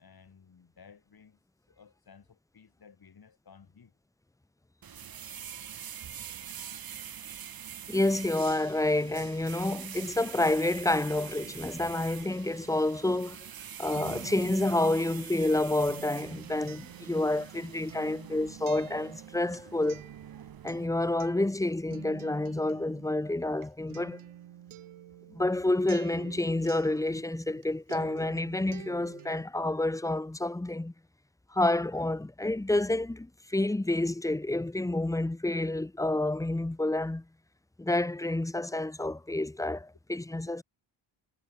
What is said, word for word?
and that brings a sense of peace that business can't give. Yes, you are right. And you know, it's a private kind of richness. And I think it's also uh, changed how you feel about time when you are busy, time feels short and stressful. And you are always chasing deadlines, always multitasking. But but fulfillment change your relationship with time. And even if you have spent hours on something hard on, it doesn't feel wasted. Every moment feel uh, meaningful, and that brings a sense of peace that businesses